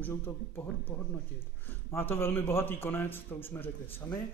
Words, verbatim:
Můžou to pohodnotit. Má to velmi bohatý konec, to už jsme řekli sami.